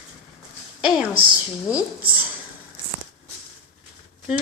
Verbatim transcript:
Et ensuite,